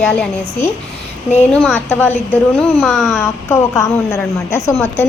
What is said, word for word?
చేయాలి అనేసి నేను మా అత్త వాళ్ళిద్దరూను మా అక్క ఒక ఆమె ఉన్నారనమాట. సో మొత్తం